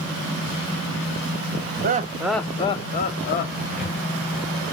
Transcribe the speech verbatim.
Ah, ah, ah, ah, ah.